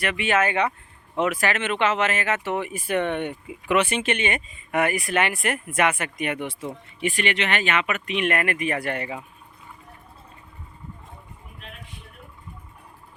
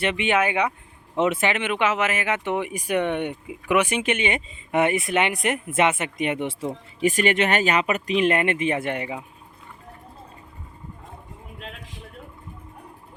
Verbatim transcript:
जब भी आएगा और साइड में रुका हुआ रहेगा तो इस क्रॉसिंग के लिए इस लाइन से जा सकती है दोस्तों। इसलिए जो है यहाँ पर तीन लाइनें दिया जाएगा।